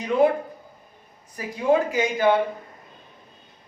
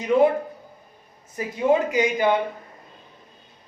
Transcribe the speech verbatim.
He wrote secured cater